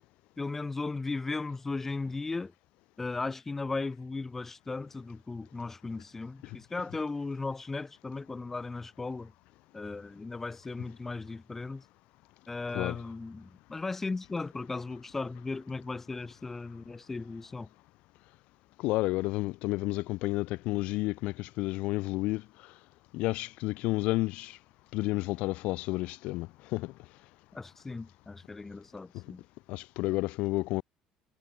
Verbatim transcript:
pelo menos onde vivemos hoje em dia, uh, acho que ainda vai evoluir bastante do que o que nós conhecemos. E se calhar até os nossos netos também, quando andarem na escola, uh, ainda vai ser muito mais diferente. Uh, claro. Mas vai ser interessante, por acaso vou gostar de ver como é que vai ser esta, esta evolução. Claro, agora vamos, também vamos acompanhando a tecnologia, como é que as coisas vão evoluir, e acho que daqui a uns anos poderíamos voltar a falar sobre este tema. Acho que sim, acho que era engraçado. Sim. Acho que por agora foi uma boa conversa.